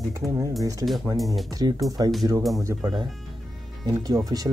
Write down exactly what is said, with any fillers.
दिखने में wastage of money नहीं है। थ्री टू फाइव जीरो का मुझे पड़ा है। इनकी ऑफिशियल